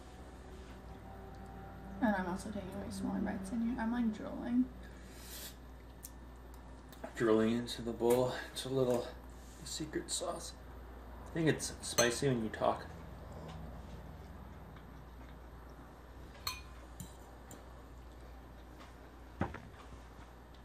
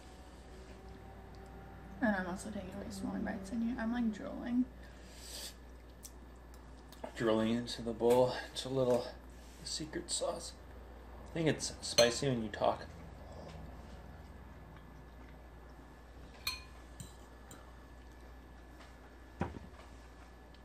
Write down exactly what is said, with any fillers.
And I'm also taking way smaller bites than you. I'm like drooling. Drilling into the bowl. It's a little secret sauce. I think it's spicy when you talk.